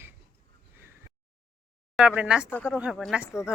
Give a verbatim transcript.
આપણે નાસ્તો કરવો હોય પણ નાસ્તો